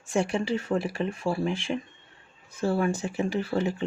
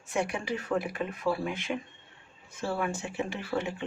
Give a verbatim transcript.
secondary follicle formation. So one secondary follicle